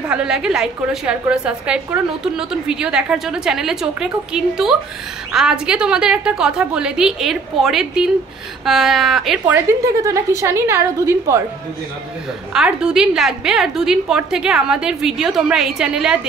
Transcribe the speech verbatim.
ভালো লাগে লাইক করো, শেয়ার করো, সাবস্ক্রাইব করো। নতুন নতুন ভিডিও দেখার জন্য চ্যানেলে চোখ রেখো। কিন্তু আজকে তোমাদের একটা কথা বলে দিই, এর পরের দিন এর পরের দিন থেকে তো নাকি জানি না, আরও দুদিন পর আর দুদিন লাগবে। আর দুদিন পর থেকে আমাদের ভিডিও তোমরা এই চ্যানেলে